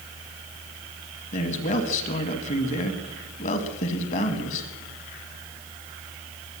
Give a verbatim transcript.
There is wealth stored up for you there, wealth that is boundless.